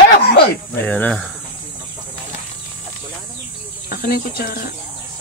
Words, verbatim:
Ayan na. Akin na yung kutsara.